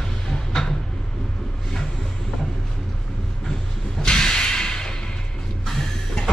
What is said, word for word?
(no speech)